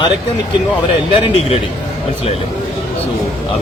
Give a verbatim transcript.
ആരൊക്കെ നിൽക്കുന്നു അവരെ എല്ലാവരും ഡിഗ്രേഡ് ചെയ്യും. മനസ്സിലായില്ലേ? സോ